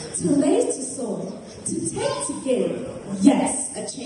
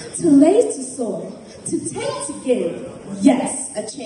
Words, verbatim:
To lay, to soar, to take, to give, yes, a chance.